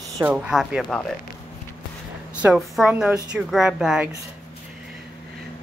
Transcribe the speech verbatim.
so happy about it. So from those two grab bags,